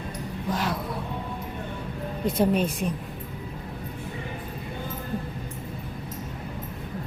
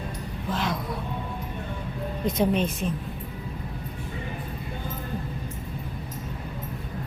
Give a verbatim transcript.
Wow. It's amazing.